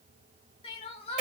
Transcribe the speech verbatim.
(no speech)